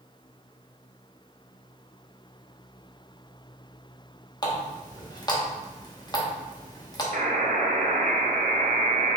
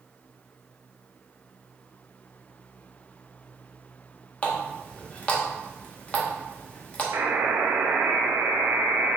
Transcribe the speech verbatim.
(no speech)